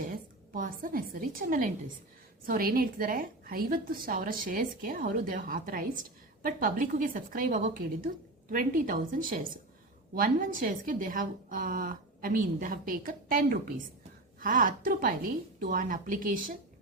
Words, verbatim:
Person necessary general entries. So ಅವ್ರು ಏನು ಹೇಳ್ತಿದ್ದಾರೆ, ಐವತ್ತು ಸಾವಿರ ಶೇರ್ಸ್ಗೆ ಅವರು ದೇ ಆಥರೈಸ್ಡ್, ಬಟ್ ಪಬ್ಲಿಕ್ಗೆ ಸಬ್ಸ್ಕ್ರೈಬ್ ಆಗೋ ಕೇಳಿದ್ದು twenty thousand shares. One one ಶೇರ್ಸ್ಗೆ they have I mean they have taken ten rupees. ಆ ಹತ್ತು ರೂಪಾಯಿಲಿ ಟು ಆನ್ ಅಪ್ಲಿಕೇಶನ್